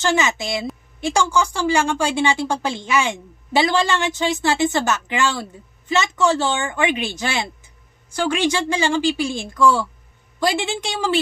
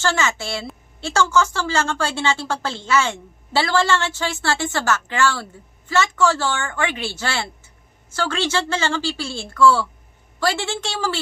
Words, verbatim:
tiyan natin, itong custom lang ang pwede nating pagpalian. Dalawa lang ang choice natin sa background, flat color or gradient. So, gradient na lang ang pipiliin ko. Pwede din kayong mamili